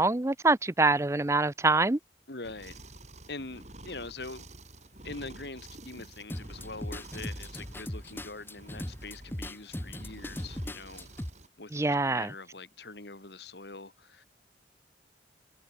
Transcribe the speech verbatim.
long. That's not too bad of an amount of time. Right. And, you know, so in the grand scheme of things, it was well worth it. It's a good-looking garden, and that space can be used for years, you know, with yeah. a matter of, like, turning over the soil.